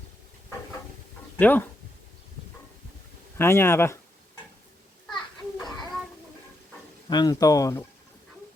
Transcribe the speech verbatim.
เดี๋ยวหายาปะอังโตลูก